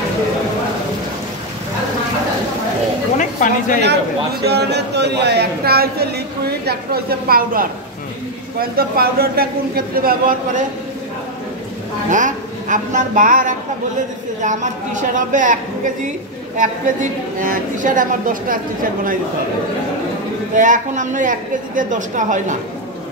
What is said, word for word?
অনেক পানি যায় তৈরি হয়। একটা হচ্ছে লিকুইড, একটা হচ্ছে পাউডার। কিন্তু পাউডারটা কোন ক্ষেত্রে ব্যবহার করে? হ্যাঁ, আপনার বার একটা বলে দিচ্ছে যে আমার টি শার্ট হবে এক কেজি এক কেজি টি শার্ট আমার দশটা টি শার্ট বানাই দিতে হবে। তো এখন আমরা এক কেজিতে দশটা হয় না।